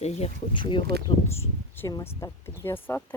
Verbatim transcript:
Я хочу його тут чимось так підв'язати.